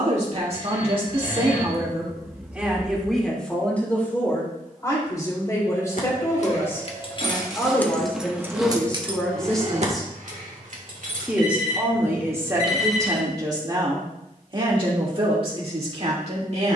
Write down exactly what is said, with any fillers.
Others passed on just the same, however, and if we had fallen to the floor, I presume they would have stepped over us, and otherwise been oblivious to our existence. He is only a second lieutenant just now, and General Phillips is his captain and